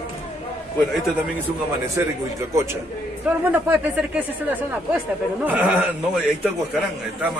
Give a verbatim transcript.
Bueno, este también es un amanecer en Huilcacocha. Todo el mundo puede pensar que esa es una zona costa, pero no. No, ahí está el Huascarán, está